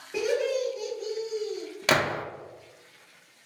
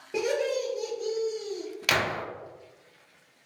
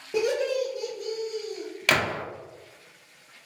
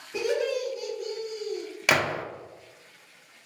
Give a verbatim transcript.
(no speech)